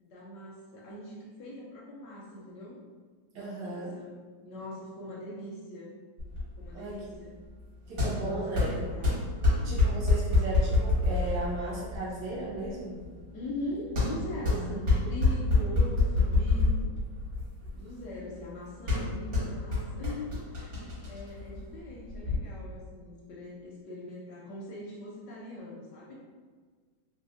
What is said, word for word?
da massa. A gente fez a própria massa, entendeu? Da Aham. pizza. Nossa, ficou uma delícia. Ficou uma Ai, que delícia. fica bom, né? Tipo, vocês fizeram tipo, é, a massa caseira mesmo? Uhum, do zero, assim. Trigo, ovo, fermento, do zero, assim. A maçã, trigo, massa. É, é diferente, é legal, assim, exper- experimentar. Como se a gente fosse italiano, sabe?